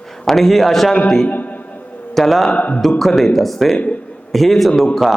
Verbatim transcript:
आणि ही अशांती त्याला दुःख देत असते. हेच दुःख